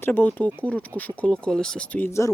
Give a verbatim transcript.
Треба оту курочку, що коло колеса стоїть, за руку.